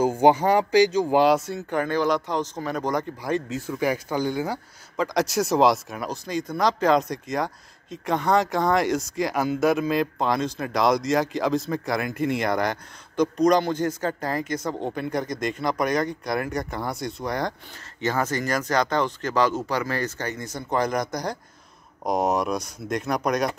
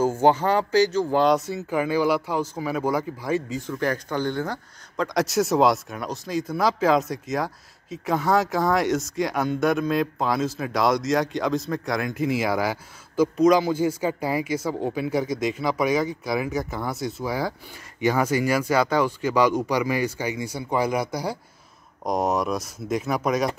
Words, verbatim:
तो वहाँ पे जो वॉशिंग करने वाला था उसको मैंने बोला कि भाई बीस रुपये एक्स्ट्रा ले लेना, बट अच्छे से वॉश करना। उसने इतना प्यार से किया कि कहाँ कहाँ इसके अंदर में पानी उसने डाल दिया कि अब इसमें करंट ही नहीं आ रहा है। तो पूरा मुझे इसका टैंक ये सब ओपन करके देखना पड़ेगा कि करंट का कहाँ से इशू आया है। यहाँ से इंजन से आता है, उसके बाद ऊपर में इसका इग्निशन कॉइल रहता है और देखना पड़ेगा